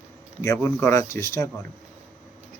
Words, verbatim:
জ্ঞাপন করার চেষ্টা করো।